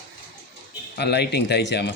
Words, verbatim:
આ લાઇટિંગ થાય છે આમાં.